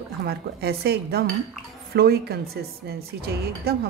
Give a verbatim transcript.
हमारे को ऐसे एकदम फ्लोई कंसिस्टेंसी चाहिए, एकदम